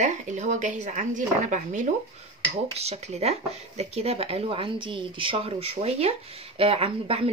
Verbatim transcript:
ده اللي هو جاهز عندي اللي انا بعمله اهو بالشكل ده. ده كده بقاله عندي دي شهر وشويه. آه عم بعمل